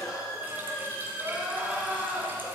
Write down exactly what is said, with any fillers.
(no speech)